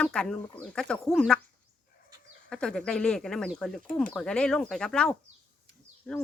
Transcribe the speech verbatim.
ทำกันก็จะคุ้มนักก็จะอยากได้เลขกันนะมันนี่ก็คุ้มก่อนก็ได้ลงไปกับเรา